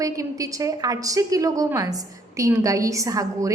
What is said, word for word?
किमतीचे आठशे किलो गोमांस, तीन गायी, सहा गोरे